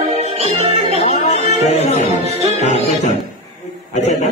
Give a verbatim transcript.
อาจารย์นะ